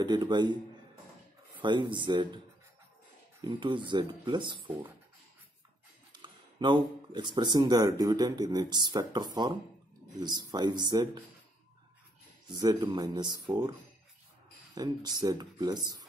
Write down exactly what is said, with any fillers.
divided by five z into z plus four. Now expressing the dividend in its factor form is five z, z minus four and z plus four.